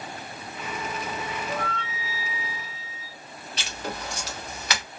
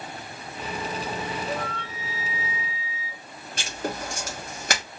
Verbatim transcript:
(no speech)